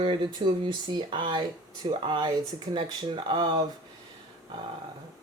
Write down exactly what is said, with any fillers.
The two of you see eye to eye. It's a connection of uh,